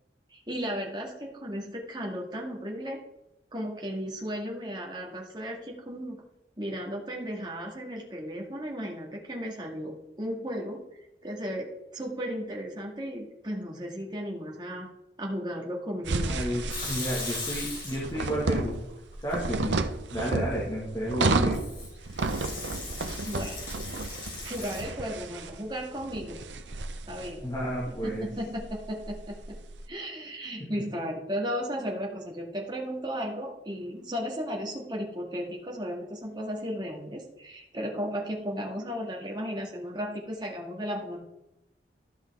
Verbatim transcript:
Y la verdad es que con este calor tan horrible, como que mi sueño me da, la verdad estoy aquí como mirando pendejadas en el teléfono, imagínate que me salió un juego que se ve súper interesante y pues no sé si te animas a, a jugarlo conmigo. Ay, mira, yo estoy, yo estoy igual que tú. ¿Sabes qué? Dale, dale, me espero. Bueno, jugar el juego, bueno, jugar conmigo. A ver. Ah, pues. Listo, a ver, entonces vamos a hacer una cosa. Yo te pregunto algo y son escenarios súper hipotéticos, obviamente son cosas irreales, pero como para que pongamos a volar la imaginación un ratico y salgamos del amor.